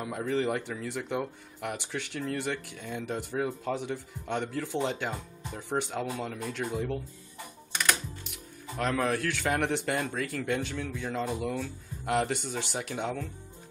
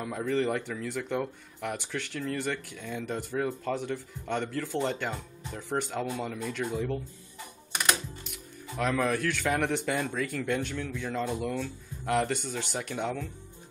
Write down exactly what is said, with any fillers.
Um, I really like their music though. Uh, it's Christian music and uh, it's very positive. Uh, The Beautiful Letdown, their first album on a major label. I'm a huge fan of this band, Breaking Benjamin, We Are Not Alone. Uh, this is their second album.